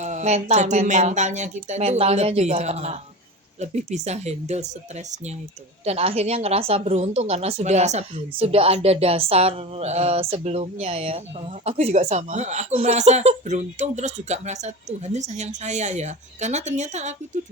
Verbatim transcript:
mental, jadi mental, mentalnya kita mentalnya itu lebih, juga kena. lebih bisa handle stresnya itu. Dan akhirnya ngerasa beruntung karena sudah beruntung. sudah ada dasar hmm. uh, sebelumnya ya. Hmm. Aku juga sama. Aku merasa beruntung, terus juga merasa Tuhan ini sayang saya ya. Karena ternyata aku itu